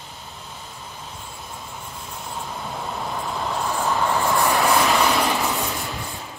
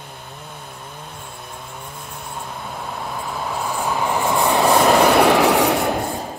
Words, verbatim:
(no speech)